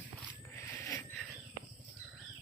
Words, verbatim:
(no speech)